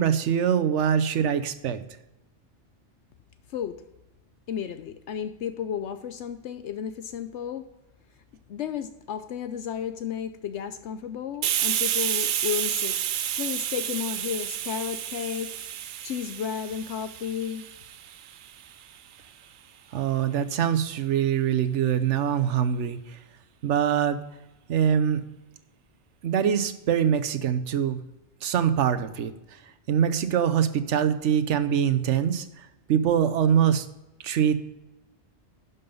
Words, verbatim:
Brazil, what should I expect? Food, immediately. I mean, people will offer something, even if it's simple. There is often a desire to make the guests comfortable, and people will insist, please take it more. Here's carrot cake, cheese bread, and coffee. Oh, that sounds really, really good. Now I'm hungry. But um, that is very Mexican too, some part of it. In Mexico, hospitality can be intense. People almost treat